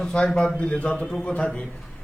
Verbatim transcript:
ছয় বাদ দিলে যতটুকু থাকে